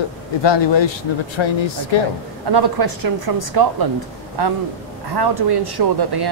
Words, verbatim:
Evaluation of a trainee's okay. skill. Another question from Scotland. Um, how do we ensure that the